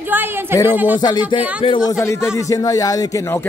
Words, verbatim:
Yo ahí pero vos saliste, pero vos saliste diciendo allá de que no, que